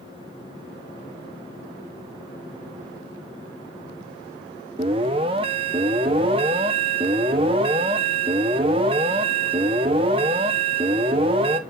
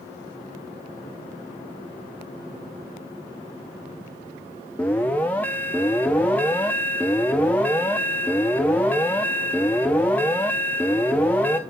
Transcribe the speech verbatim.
(no speech)